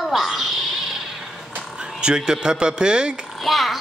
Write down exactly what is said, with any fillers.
Do you like the Peppa Pig? Yeah.